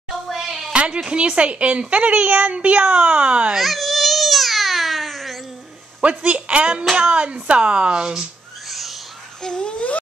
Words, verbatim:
Andrew, can you say infinity and beyond? What's the Amyan song?